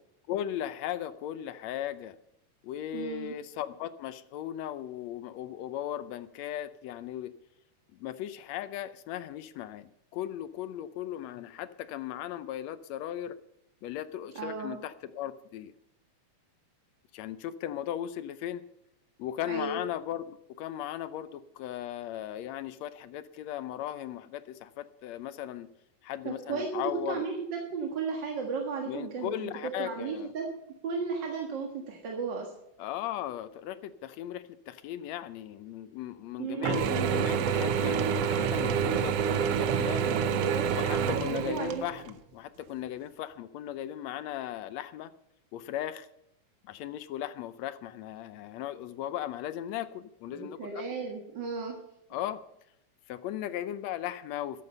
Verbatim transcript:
كل حاجة، كل حاجة، إمم. وصَبّات مشحونة وم وب وباور بانكات، يعني ما فيش حاجة اسمها مش معانا، كُلّه، كُلّه، كُلّه معانا، حتى كان معانا موبايلات زراير من اللي هي بتلقُط الشبكة من آه. تحت الأرض ديّة. ش يعني شُفت الموضوع وصل لفين؟ وكان معانا أيوه. برضه وكان معانا برضُك يعني شوية حاجات كده مراهم وحاجات إسعافات مثلًا حد طب مثلًا كويس أنتم كنتم اتعوّر. عاملين حسابكم من كل حاجة، برافو عليكم من بجد، كل أنتم كنتم عاملين حاجة. حساب كل حاجة أنتم ممكن تحتاجوها أصلًا. آه، ت رحلة تخييم، رحلة تخييم يعني من م من إمم. جميع ال من جميع الجهات يعني، وحتى كنا برافو جايبين عليكم. فحم، وحتى كنا جايبين فحم، وكنا جايبين معانا لحمة وفراخ عشان نشوي لحمة وفراخ، ما إحنا هنقعد أسبوع بقى ما لازم ناكل، ولازم يا ناكل أكل. سلام! آه. آه، فكنا جايبين بقى لحمة وف